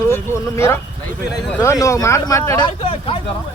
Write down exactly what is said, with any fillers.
నువ్వు మాట మాట్లాడా